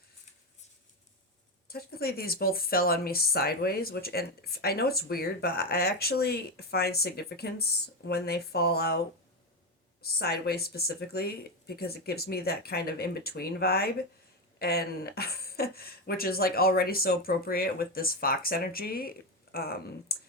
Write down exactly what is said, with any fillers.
Technically, these both fell on me sideways, which, and I know it's weird, but I actually find significance when they fall out sideways specifically, because it gives me that kind of in-between vibe, and which is like already so appropriate with this fox energy. Um,